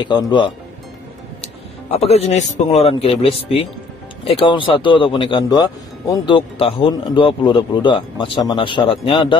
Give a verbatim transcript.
Account dua. Apakah jenis pengeluaran K W S P account satu ataupun account dua untuk tahun dua ribu dua puluh dua? Macam mana syaratnya dan